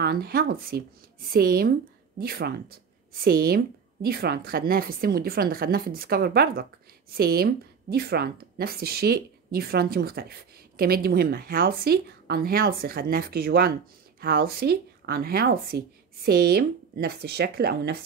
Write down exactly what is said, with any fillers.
unhealthy. same different same different خدناها في السيم والديفرنت خدناها في الديسكفر بردك. same different نفس الشيء different مختلف. الكلمات دي مهمة. healthy unhealthy خدناها في كي جي واحد. healthy unhealthy same نفس الشكل أو نفس